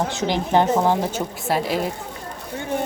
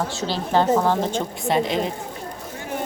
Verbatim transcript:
Bak şu renkler falan da çok güzel. Evet.